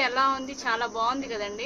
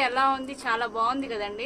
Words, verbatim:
ఎలా ఉంది, చాలా బాగుంది కదండి.